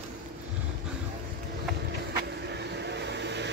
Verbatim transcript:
(no speech)